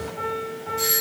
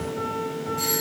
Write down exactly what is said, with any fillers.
(no speech)